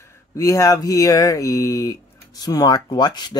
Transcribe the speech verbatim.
We have here a smartwatch